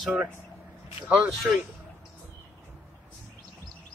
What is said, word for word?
Sorry. How is the street?